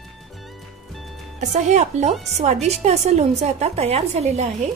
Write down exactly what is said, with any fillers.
असं हे आपलं स्वादिष्ट असं लोणचं आता तयार झालेलं आहे।